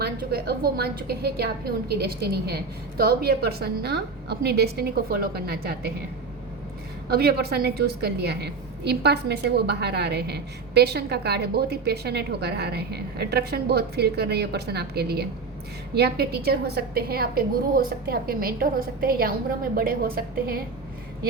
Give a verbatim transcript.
मान चुके अब वो मान चुके हैं कि आप ही उनकी डेस्टिनी है, तो अब ये पर्सन ना अपनी डेस्टिनी को फॉलो करना चाहते हैं। अब ये पर्सन ने चूज़ कर लिया है, इम्पास में से वो बाहर आ रहे हैं। पैशन का कार्ड है, बहुत ही पैशनेट होकर आ रहे हैं। अट्रैक्शन बहुत फील कर रही है पर्सन आपके लिए। ये आपके टीचर हो सकते हैं, आपके गुरु हो सकते हैं, आपके मेंटर हो सकते हैं, या उम्र में बड़े हो सकते हैं,